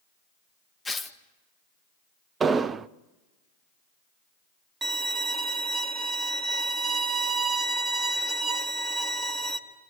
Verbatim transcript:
(no speech)